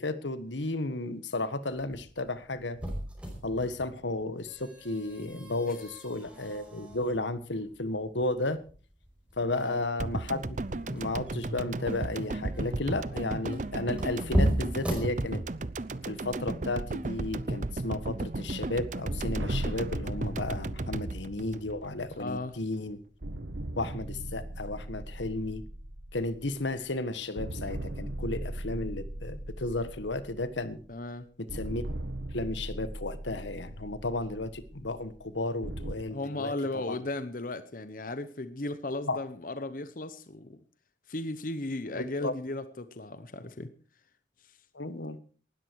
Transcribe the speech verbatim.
كاتو دي م- صراحة لا مش متابع حاجة. الله يسامحه السبكي بوظ السوق الع- آه، الذوق العام في ال- في الموضوع ده، فبقى ما حد ما عدتش بقى متابع أي حاجة. لكن لا يعني أنا الألفينات بالذات اللي هي كانت في الفترة بتاعتي دي كانت اسمها فترة الشباب أو سينما الشباب، اللي هم بقى محمد هنيدي وعلاء ولي اه الدين واحمد السقا واحمد حلمي. كانت دي اسمها سينما الشباب ساعتها، كانت كل الافلام اللي ب- بتظهر في الوقت ده كان تمام. متسمين افلام الشباب في وقتها. يعني هما طبعا دلوقتي بقوا كبار وتقال هم اه اللي دلوقتي بقوا طبعا. قدام دلوقتي، يعني عارف الجيل خلاص ده آه، مقرب يخلص، وفي في اجيال بالظبط. جديده بتطلع ومش عارف ايه.